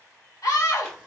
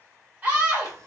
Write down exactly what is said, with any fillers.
Ow!